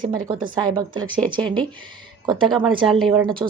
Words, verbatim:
మరి కొంత సాయి భక్తులకు షేర్ చేయండి. కొత్తగా మన ఛానల్ ఎవరైనా చూస్తే